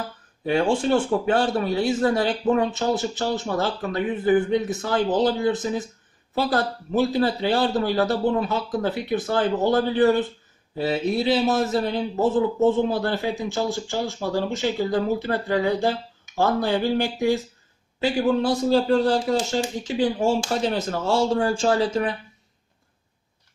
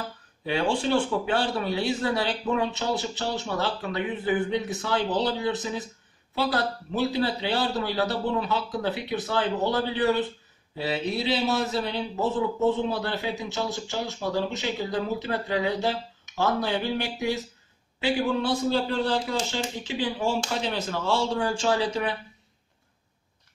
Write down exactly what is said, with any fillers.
e, osiloskop yardımıyla izlenerek bunun çalışıp çalışmadığı hakkında yüzde yüz bilgi sahibi olabilirsiniz. Fakat multimetre yardımıyla da bunun hakkında fikir sahibi olabiliyoruz. E, İ R malzemenin bozulup bozulmadığını, F E T'in çalışıp çalışmadığını bu şekilde multimetreyle de anlayabilmekteyiz. Peki bunu nasıl yapıyoruz arkadaşlar? iki bin ohm kademesine aldım ölçü aletimi.